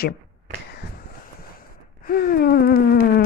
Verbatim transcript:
Hmm.